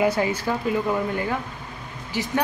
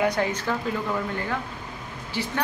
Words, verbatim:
Size का pillow cover मिलेगा। जितना